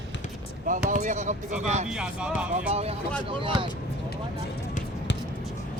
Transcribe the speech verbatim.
Babawi ang kakampi ko yan. Babawi ang kakampi ko yan.